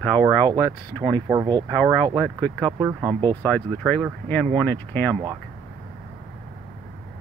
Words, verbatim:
power outlets, twenty-four volt power outlet, quick coupler on both sides of the trailer, and one inch cam lock.